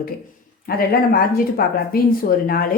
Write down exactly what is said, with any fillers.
Okay, அதெல்லாம் நம்ம அரிஞ்சிட்டு பார்க்கலாம். பீன்ஸ் ஒரு நாலு,